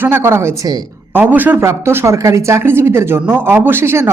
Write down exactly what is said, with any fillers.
ঘোষণা করা হয়েছে। অবসরপ্রাপ্ত সরকারি চাকরিজীবীদের জন্য অবশেষে